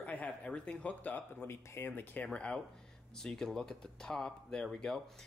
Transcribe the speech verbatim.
I have everything hooked up, and let me pan the camera out so you can look at the top. There we go.